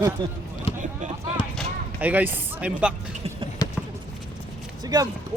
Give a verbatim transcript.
Hi guys, I'm back. Sigam.